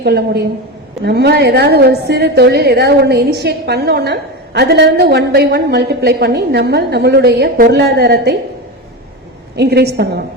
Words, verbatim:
கொள்ள முடியும். நம்ம ஏதாவது ஒரு சிறு தொழில் ஏதாவது ஒண்ணு இனிஷியேட் பண்ணோம்னா அதுல இருந்து ஒன் பை ஒன் மல்டிப்ளை பண்ணி நம்ம நம்மளுடைய பொருளாதாரத்தை இன்க்ரீஸ் பண்ணலாம்.